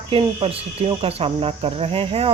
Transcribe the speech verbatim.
किन परिस्थितियों का सामना कर रहे हैं और